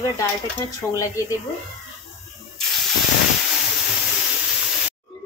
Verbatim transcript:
এবার ডালটা এখানে ছোং লাগিয়ে দেবো।